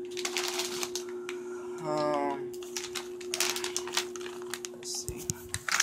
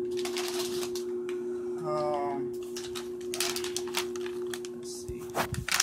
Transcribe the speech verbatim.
Um, let's see.